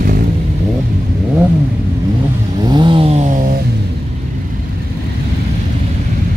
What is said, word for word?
(no speech)